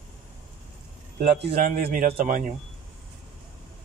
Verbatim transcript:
Lápiz grande es mirar tamaño.